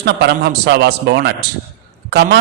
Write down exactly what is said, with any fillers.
Krishna Paramhamsa was born at Kama